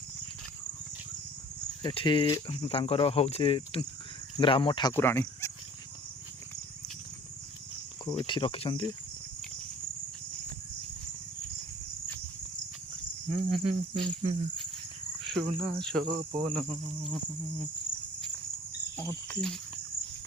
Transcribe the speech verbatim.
एठी तांकर होचे ग्राम ठाकुराणी को एठी रखिछंती। सोना सपन अति